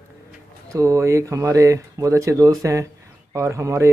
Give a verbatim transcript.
तो एक हमारे बहुत अच्छे दोस्त हैं और हमारे